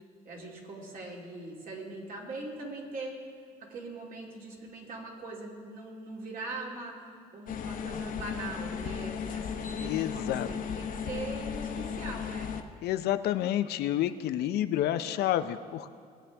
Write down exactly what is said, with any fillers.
a gente consegue se alimentar bem e também ter aquele momento de experimentar uma coisa, não, não virar uma, uma coisa banal, né? Exato. Tem que ser especial, né? Exatamente, o equilíbrio é a chave,